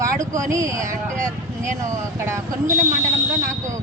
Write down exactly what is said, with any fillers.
వాడుకొని అంటే నేను అక్కడ కొన్మిల మండలంలో నాకు